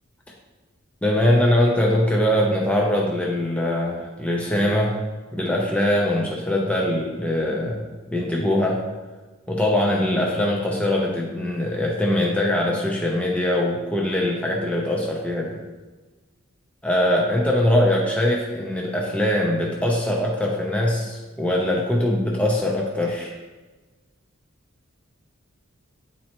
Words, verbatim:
بما ان انا وانت يا دوك بقى بنتعرض لل... للسينما بالافلام والمسلسلات بقى اللي بينتجوها. وطبعا الافلام القصيره اللي بتت- يتم انتاجها على السوشيال ميديا وكل الحاجات اللي بتاثر فيها دي. آه، انت من رايك شايف ان الافلام بتاثر اكتر في الناس ولا الكتب بتاثر اكتر؟